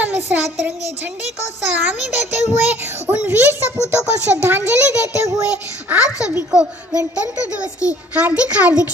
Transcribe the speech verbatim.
मिश्रा तिरंगे झंडे को सलामी देते हुए, उन वीर सपूतों को श्रद्धांजलि देते हुए आप सभी को गणतंत्र दिवस की हार्दिक हार्दिक